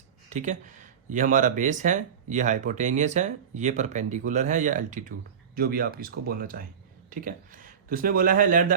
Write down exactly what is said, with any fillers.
ठीक है, ये हमारा बेस है, ये हाइपोटेनियस है, ये परपेंडिकुलर है या एल्टीट्यूड, जो भी आप इसको बोलना चाहें। ठीक है, तो इसमें बोला है लेट द